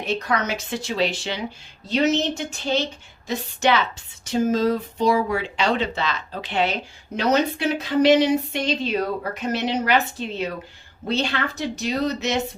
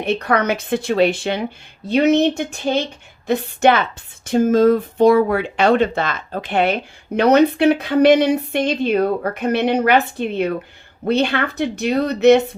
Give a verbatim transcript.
a karmic situation, you need to take the steps to move forward out of that, okay? No one's going to come in and save you or come in and rescue you. We have to do this